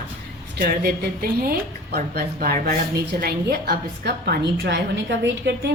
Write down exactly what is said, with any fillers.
Stir दे देते हैं एक, और बस बार बार अब नहीं चलाएंगे। अब इसका पानी ड्राई होने का वेट करते हैं।